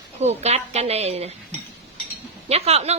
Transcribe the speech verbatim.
คู่กัดกันเลยนะยักษ์เขาน้อง